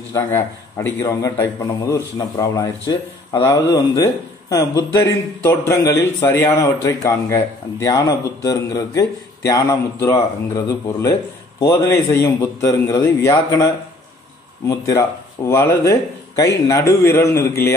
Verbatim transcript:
அடிக்கிறவங்க டைப் பண்ணும்போது ஒரு சின்ன ப்ராப்ளம் ஆயிடுச்சு. அதாவது வந்து புத்தரின் தோற்றங்களில் சரியானவற்றை காண்க. தியான புத்தருங்கிறதுக்கு தியான முத்ராங்கிறது பொருள். போதனை செய்யும் புத்தருங்கிறது வியாக்கண முத்திரா. வலது கை நடுவிரல் இருக்கு இல்லையா,